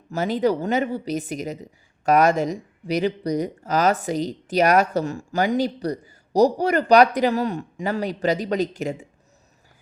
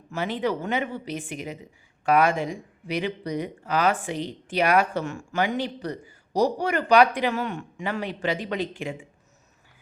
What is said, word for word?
மனித உணர்வு பேசுகிறது. காதல், வெறுப்பு, ஆசை, தியாகம், மன்னிப்பு ஒவ்வொரு பாத்திரமும் நம்மை பிரதிபலிக்கிறது.